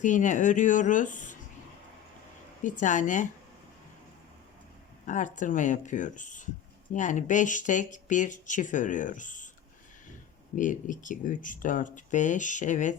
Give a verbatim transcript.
iğne örüyoruz. Bir tane artırma yapıyoruz. Yani beş tek bir çift örüyoruz. bir iki üç dört beş. Evet,